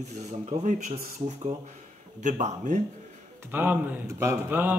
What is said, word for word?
Zamkowej przez słówko dbamy. Dbamy. Dbamy. Dbamy.